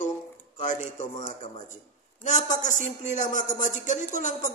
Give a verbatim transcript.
itong card nito mga ka-magic. Napakasimple lang mga ka-magic. Ganito lang pag